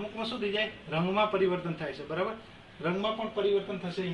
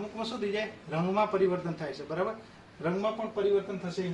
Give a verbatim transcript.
અમુકમાં શું થઈ જાય, રંગમાં પરિવર્તન થાય છે, બરાબર, રંગમાં પણ પરિવર્તન થશે।